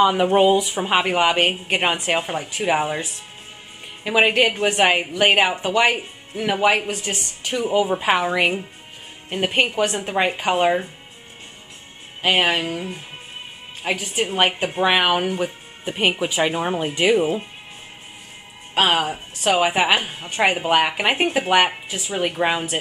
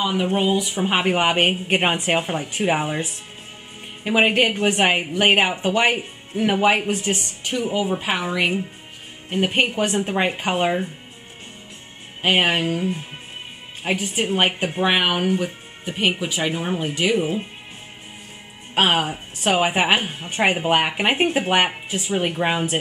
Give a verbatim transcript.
on the rolls from Hobby Lobby. Get it on sale for like two dollars. And what I did was I laid out the white, and the white was just too overpowering, and the pink wasn't the right color, and I just didn't like the brown with the pink, which I normally do. Uh, so I thought, I'll try the black, and I think the black just really grounds it.